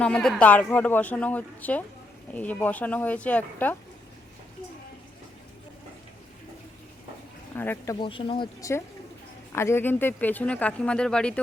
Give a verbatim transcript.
আমাদের দ্বারঘট বসানো হচ্ছে, এই যে বসানো হয়েছে একটা, আর একটা বসানো হচ্ছে। আজকে কিন্তু এই পেছনে কাকিমাদের বাড়িতে